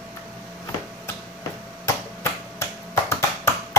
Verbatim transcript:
(no speech)